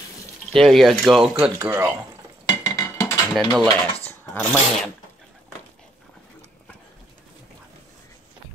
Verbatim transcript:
There you go, good girl. And then the last, out of my hand.